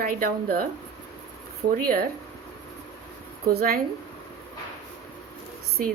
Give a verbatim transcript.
Write down the Fourier cosine series.